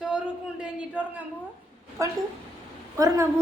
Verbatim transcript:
ചോറ് കൊണ്ട് കഴിഞ്ഞിട്ട് ഉറങ്ങാൻ പോവാ. കണ്ടു ഉറങ്ങാൻ പോവാ.